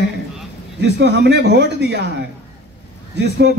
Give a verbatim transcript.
जिसको हमने वोट दिया है, जिसको